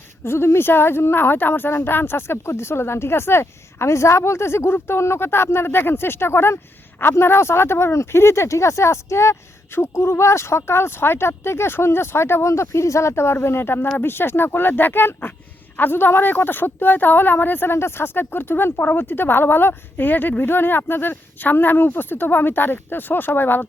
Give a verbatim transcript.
যদি মিশা হয় না হয়তো আমার চ্যানেলটা আনসাবস্ক্রাইব করে দিয়ে চলে যান, ঠিক আছে? আমি যা বলতেছি গুরুত্বপূর্ণ কথা, আপনারা দেখেন, চেষ্টা করেন, আপনারাও চালাতে পারবেন ফ্রিতে, ঠিক আছে? আজকে শুক্রবার সকাল ছয়টার থেকে সন্ধ্যা ছয়টা পর্যন্ত ফ্রি চালাতে পারবেন। এটা আপনারা বিশ্বাস না করলে দেখেন। আর যদি আমার এই কথা সত্যি হয় তাহলে আমার এই চ্যানেলটা সাবস্ক্রাইব করে দেবেন। পরবর্তীতে ভালো ভালো রিলেটেড ভিডিও নিয়ে আপনাদের সামনে আমি উপস্থিত হবো। আমি তার সবাই ভালো